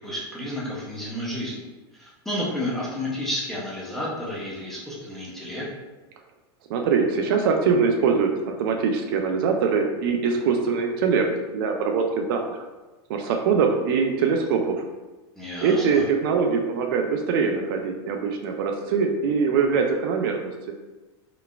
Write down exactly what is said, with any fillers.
каких-либо признаков внеземной жизни. Ну, например, автоматические анализаторы или искусственный интеллект. Смотри, сейчас активно используют автоматические анализаторы и искусственный интеллект для обработки данных с марсоходов и телескопов. Ясно. Эти технологии помогают быстрее находить необычные образцы и выявлять закономерности.